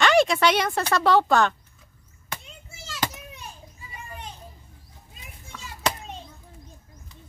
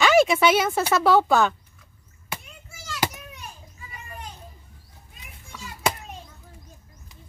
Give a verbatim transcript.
Ay, kasayang sa sabaw pa.